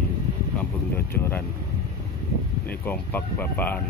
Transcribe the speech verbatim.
Kampung Dojoran. Ini kompak bapaan.